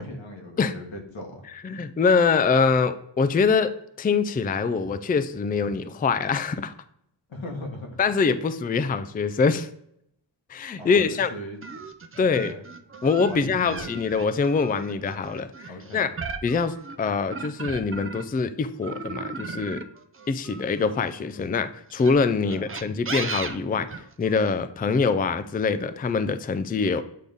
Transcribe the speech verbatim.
然后也不觉得被揍。那呃，我觉得听起来我我确实没有你坏啦，但是也不属于好学生，有哦，点像。就是对，我我比较好奇你的，我先问完你的好了。那 OK。比较呃，就是你们都是一伙的嘛，就是一起的一个坏学生。那除了你的成绩变好以外，你的朋友啊之类的，他们的成绩也有